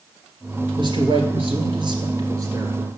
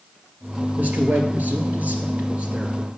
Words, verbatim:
Mister Wake resumed his spectacles carefully.